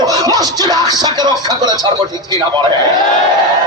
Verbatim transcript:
মসজিদ আকসাকে রক্ষা করে ছাড়বো, ঠিক কিনা বলে?